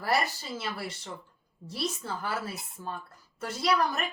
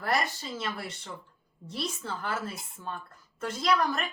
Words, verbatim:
завершення вийшов дійсно гарний смак. Тож я вам рекомендую.